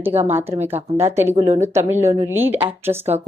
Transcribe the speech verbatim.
నటిగా మాత్రమే కాకుండా తెలుగులోను తమిళ్లోను లీడ్ యాక్ట్రెస్ గా